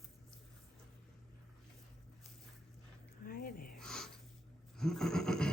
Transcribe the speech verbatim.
Hi there.